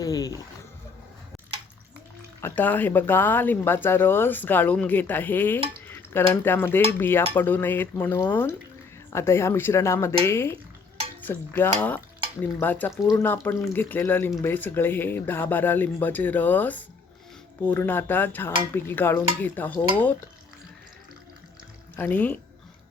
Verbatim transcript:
आता हे बघा, लिंबाचा रस गाळून घेत आहे, कारण त्यामध्ये बिया पडू नयेत म्हणून. आता ह्या मिश्रणामध्ये सगळा लिंबाचा पूर्ण आपण घेतलेलं लिंबे सगळे हे दहा बारा लिंबाचे रस पूर्ण आता छानपैकी गाळून घेत आहोत. आणि